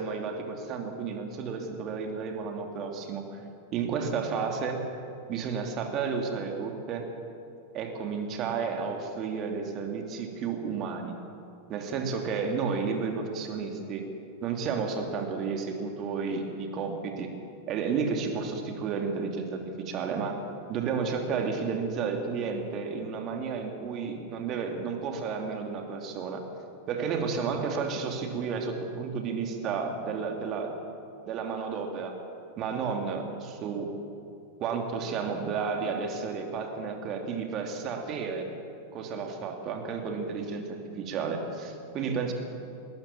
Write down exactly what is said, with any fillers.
siamo arrivati quest'anno, quindi non so dove, dove arriveremo l'anno prossimo. In questa fase bisogna saperle usare tutte e cominciare a offrire dei servizi più umani, nel senso che noi liberi professionisti non siamo soltanto degli esecutori di compiti, ed è lì che ci può sostituire l'intelligenza artificiale, ma dobbiamo cercare di fidelizzare il cliente in una maniera in cui non, deve, non può fare a meno di una persona, perché noi possiamo anche farci sostituire sotto il punto di vista del, della, della manodopera, ma non su quanto siamo bravi ad essere dei partner creativi per sapere cosa va fatto, anche con l'intelligenza artificiale. Quindi penso